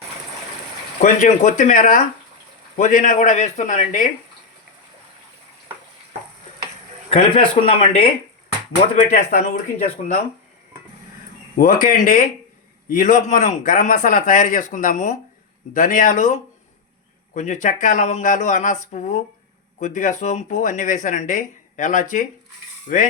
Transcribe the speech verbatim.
కొంచెం కొత్తిమీర పుదీనా కూడా వేస్తున్నానండి. కలిపేసుకుందామండి. మూత పెట్టేస్తాను, ఉడికించేసుకుందాం. ఓకే అండి, ఈలోపు మనం గరం మసాలా తయారు చేసుకుందాము. ధనియాలు, కొంచెం చెక్క, లవంగాలు, అనాస పువ్వు, కొద్దిగా సోంపు అన్నీ వేసానండి. ఎలాచి వే